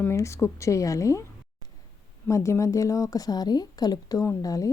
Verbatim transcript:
Minutes cook చేయాలి. మధ్య మధ్యలో ఒకసారి కలుపుతూ ఉండాలి.